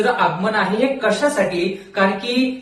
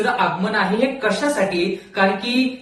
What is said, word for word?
आगमन आहे हे कशासाठी, कारण की